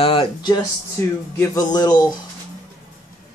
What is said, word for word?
Uh, just to give a little